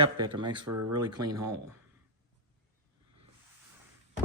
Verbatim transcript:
It makes for a really clean hole.